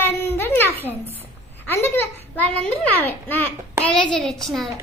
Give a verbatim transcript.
అందరూ నా ఫ్రెండ్స్, అందుకు వాళ్ళందరూ నా నా ఎరేజర్ ఇచ్చినారు.